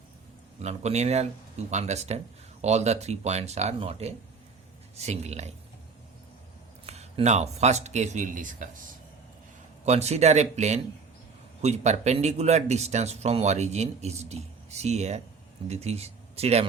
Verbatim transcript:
Non-conial, you understand, all the three points are not a single line. Now, first case we will discuss. Consider a plane whose perpendicular distance from origin is d. See here, this is three dimensional.